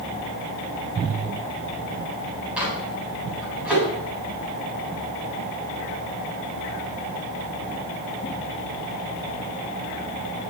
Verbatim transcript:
(no speech)